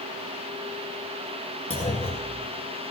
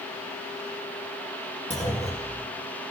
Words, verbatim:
(no speech)